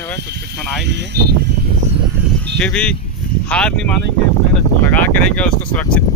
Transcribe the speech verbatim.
कुछ कुछ मनाए नहीं है, फिर भी हार नहीं मानेंगे, मेहनत लगा के रहेंगे और उसको सुरक्षित